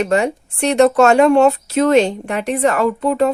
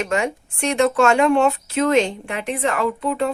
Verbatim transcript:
See the column of Q A, that is the output of